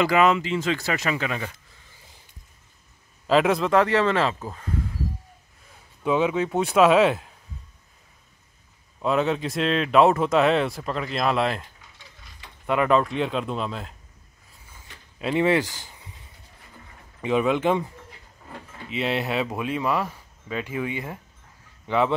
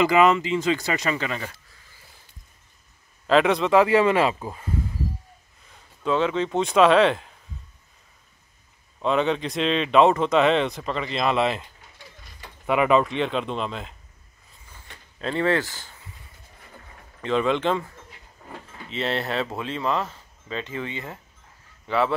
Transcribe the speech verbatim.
ग्राम तीन सौ इकसठ शंकर नगर। एड्रेस बता दिया मैंने आपको। तो अगर कोई पूछता है और अगर किसी डाउट होता है उसे पकड़ के यहाँ लाएं, सारा डाउट क्लियर कर दूंगा मैं। Anyways you are welcome. ये है भोली माँ बैठी हुई है गाबर।